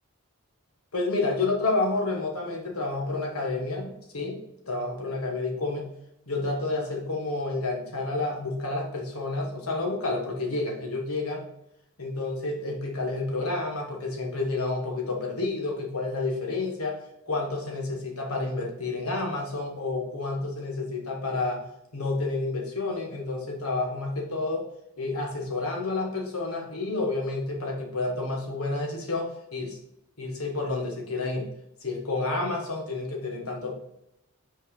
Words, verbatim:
Pues mira, yo lo trabajo remotamente, trabajo por una academia, ¿sí? Trabajo por una academia de e-commerce. Yo trato de hacer como enganchar a la, buscar a las personas, o sea, no buscarlas porque llegan, ellos llegan, entonces explicarles el programa, porque siempre llegan un poquito perdidos, que cuál es la diferencia, cuánto se necesita para invertir en Amazon o cuánto se necesita para no tener inversiones. Entonces trabajo más que todo eh, asesorando a las personas y obviamente para que puedan tomar su buena decisión, irse irse por donde se quieran ir. Si es con Amazon, tienen que tener tanto